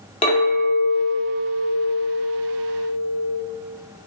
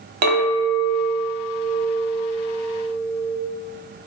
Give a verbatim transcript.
(no speech)